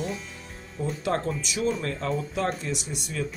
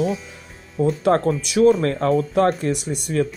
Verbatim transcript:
Вот так он черный, а вот так, если свет